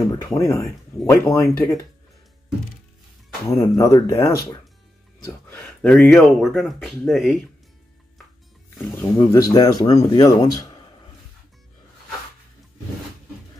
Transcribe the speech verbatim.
Number twenty-nine, white line ticket on another Dazzler. So there you go. We're going to play. We'll move this Dazzler in with the other ones.